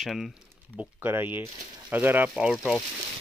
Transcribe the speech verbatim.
Book कराइए। अगर आप आउट ऑफ